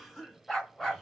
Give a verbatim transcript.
(no speech)